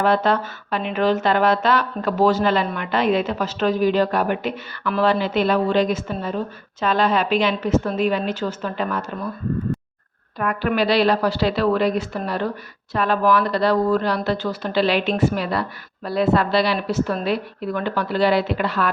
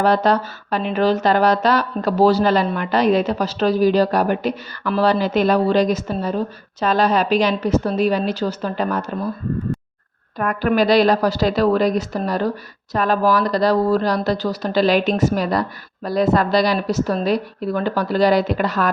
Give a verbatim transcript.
తర్వాత పన్నెండు రోజుల తర్వాత ఇంకా భోజనాలు అనమాట. ఇదైతే ఫస్ట్ రోజు వీడియో కాబట్టి అమ్మవారిని అయితే ఇలా ఊరేగిస్తున్నారు. చాలా హ్యాపీగా అనిపిస్తుంది ఇవన్నీ చూస్తుంటే మాత్రము. ట్రాక్టర్ మీద ఇలా ఫస్ట్ అయితే ఊరేగిస్తున్నారు. చాలా బాగుంది కదా ఊరు అంతా చూస్తుంటే లైటింగ్స్ మీద భలే సరదాగా అనిపిస్తుంది. ఇదిగోండి పంతులు గారు అయితే ఇక్కడ